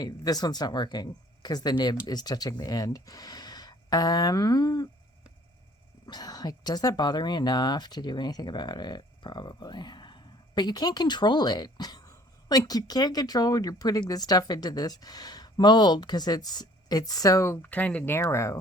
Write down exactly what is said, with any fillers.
This one's not working because the nib is touching the end. Um, like, does that bother me enough to do anything about it? Probably. But you can't control it. Like, you can't control when you're putting this stuff into this mold because it's, it's so kind of narrow.